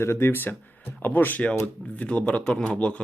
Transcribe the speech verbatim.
зарядився. Або ж я от від лабораторного блоку